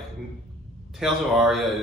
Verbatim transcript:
Tales of Aria